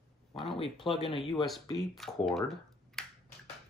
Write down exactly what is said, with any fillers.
why don't we plug in a U S B cord